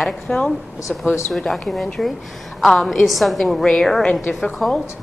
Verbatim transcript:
film as opposed to a documentary um, is something rare and difficult.